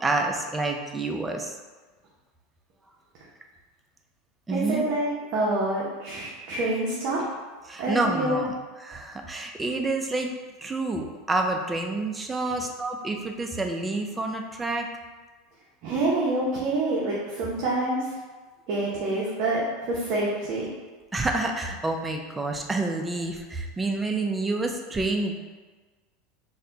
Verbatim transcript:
as like U S. Is it Hmm. like a tr- train stop? If No, no, you no. It is like true. Our train shall stop if it is a leaf on a track. Hey, okay, like sometimes it is, but for safety. Oh my gosh, a leaf. Meanwhile, in U S train.